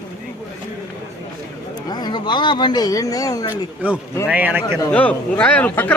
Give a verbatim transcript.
ఇంకా బాగా పండి ఎన్ని ఉండండి పక్కన